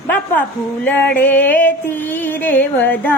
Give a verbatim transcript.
બાપા ફૂલડેથી રે વધા